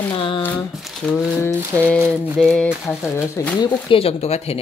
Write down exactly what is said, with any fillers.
하나, 둘, 셋, 넷, 다섯, 여섯, 일곱 개 정도가 되네요.